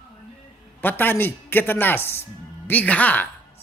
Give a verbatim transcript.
पता नहीं कितना बीघा